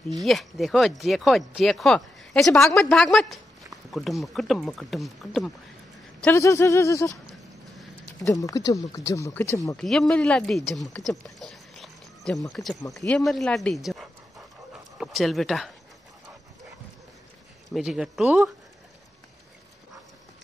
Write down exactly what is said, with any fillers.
ये देखो देखो देखो, ऐसे भाग मत भाग मत। कुटुम कुटुम कुटुम कुटुम, चलो चलो चलो चलो चलो। जमक जमक जमक जमक, ये मेरी लाडी। जमक जमक जमक जमक, ये मेरी लाडी। चल बेटा मेरी गट्टू।